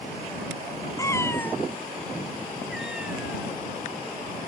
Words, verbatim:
(no speech)